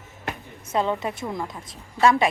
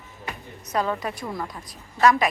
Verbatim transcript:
সালোয়ার থাকছে, ওড়না থাকছে। দামটা